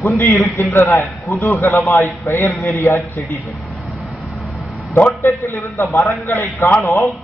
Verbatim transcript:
குந்தி இருக்கின்றன குதூகலமாய் பெயர் வெறியாய் செடிகள். தோட்டத்தில் இருந்த மரங்களை காணோம்,